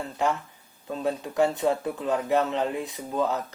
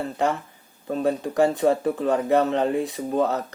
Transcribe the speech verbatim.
tentang pembentukan suatu keluarga melalui sebuah akad